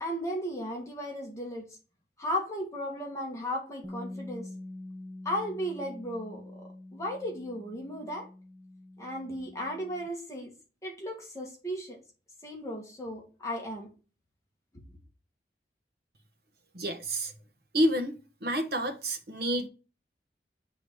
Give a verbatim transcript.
And then the antivirus deletes half my problem and half my confidence. I'll be like, bro, why did you remove that? And the antivirus says, it looks suspicious. Same bro, so I am. Yes, even my thoughts need